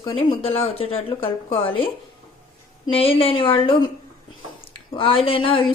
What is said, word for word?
కొని ముద్దలా వచ్చేటట్లు కలుపుకోవాలి. నెయ్యి లేని వాళ్ళు ఆయిల్ అయినా